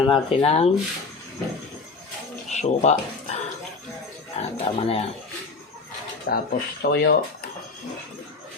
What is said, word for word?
natin ang suka. Ah, tama na yan. Tapos toyo.